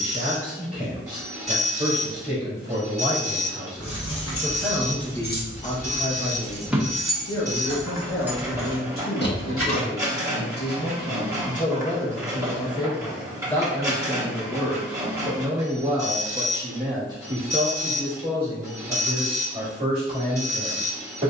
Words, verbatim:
shacks and camps that first mistaken for the lighthouse houses were found to be occupied by natives. Here we were compelled to leave two weeks away from a dismal camp until the weather became more favorable. Without understanding her words, but knowing well what she meant, we felt to disposing of this our first planned journey.